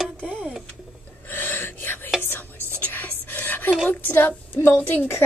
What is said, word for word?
not dead. Yeah, but he's so much stress. I looked it up. Molten crab.